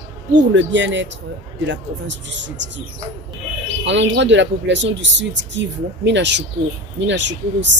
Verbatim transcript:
pour le bien-être de la province du Sud Kivu. À l'endroit de la population du Sud Kivu, Mina Shukuru. Mina Shukuru